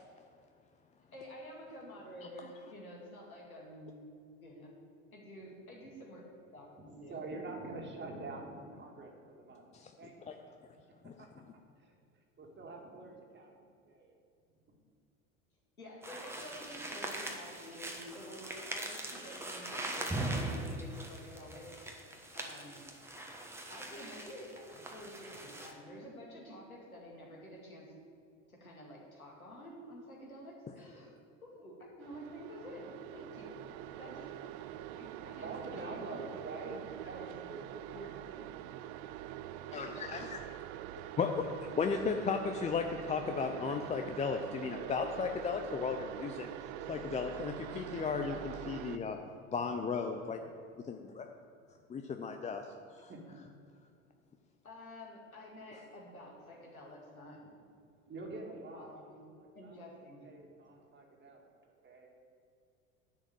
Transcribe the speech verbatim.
I, I am a co-moderator. You know, it's not like I'm, you know, I do, I do some work for documents. So you're not going to shut down Congress for the moment. Thank you. We'll still have clerks account. Yeah. There's a bunch of topics that I never get a chance to kind of like talk on on psychedelics. Ooh, I know, I think that's it. Thank you. That's it. What, when you think topics you like to talk about on psychedelics, do you mean about psychedelics or while you're using psychedelics? And if you P T R, you can see the uh, Bong Road right within reach of my desk. Um, I meant about psychedelics, not. You'll get a lot. Ingesting. On psychedelics, okay?